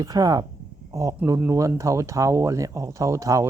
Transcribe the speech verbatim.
คราบออกนวลๆเทาๆอะไรออกเทาๆ